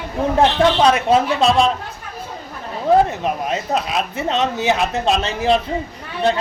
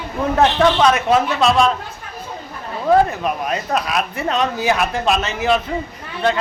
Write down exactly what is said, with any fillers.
কোন ডাক্তার পারে কোন যে বাবা, ওরে বাবা, এই তো হাত দিন আমার মেয়ে হাতে বানাই নিয়ে আসুন।